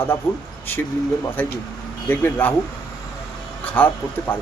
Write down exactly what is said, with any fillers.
সাদা ফুল শিবলিঙ্গের মাথায় দিন, দেখবেন রাহু খারাপ করতে পারবে।